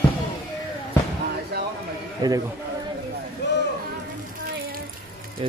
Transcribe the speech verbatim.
ये देखो